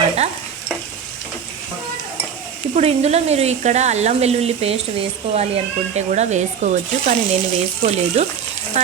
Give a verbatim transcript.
అన్నమాట. ఇప్పుడు ఇందులో మీరు ఇక్కడ అల్లం వెల్లుల్లి పేస్ట్ వేసుకోవాలి అనుకుంటే కూడా వేసుకోవచ్చు, కానీ నేను వేసుకోలేదు.